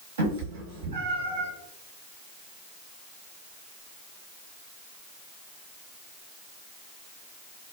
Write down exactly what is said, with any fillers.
(no speech)